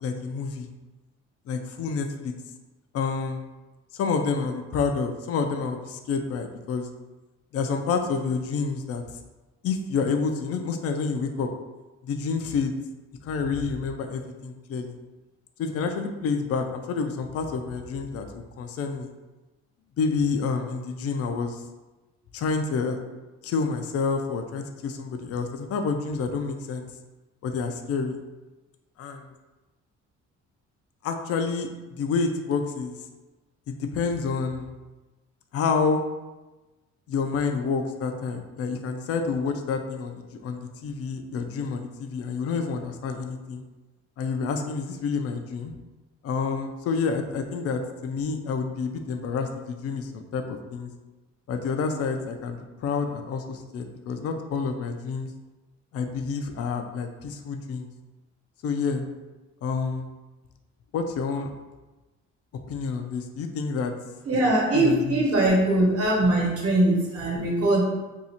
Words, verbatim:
like a movie, like full Netflix. Um, some of them I'll be proud of, some of them I'll be scared by because there are some parts of your dreams that if you're able to, you know, most times when you wake up, the dream fades. You can't really remember everything clearly. So if you can actually play it back, I'm sure there will be some parts of my dreams that will concern me. Maybe um, in the dream I was trying to kill myself or trying to kill somebody else. There's a type of dreams that don't make sense, but they are scary. And actually, the way it works is it depends on how your mind works that time. Like you can decide to watch that thing on the, on the T V, your dream on the T V, and you don't even understand anything. And you'll be asking, is this really my dream? Um, so yeah, I, I think that to me, I would be a bit embarrassed if the dream is some type of things. But the other side, I can be proud and also scared because not all of my dreams, I believe, are like peaceful dreams. So yeah, um, what's your own opinion on this? Do you think that? Yeah, if if I could have my dreams and record